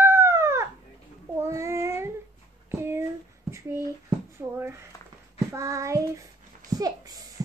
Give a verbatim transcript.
One, two, three, four, five, six.